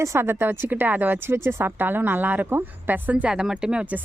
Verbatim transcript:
சாதத்தை வச்சுக்கிட்டு அதை வச்சு வச்சு சாப்பிட்டாலும் நல்லாயிருக்கும். பிசைஞ்சு அதை மட்டுமே வச்சு